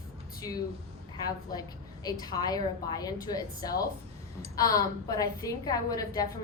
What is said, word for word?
to have like a tie or a buy-in to it itself. Um, but I think I would have definitely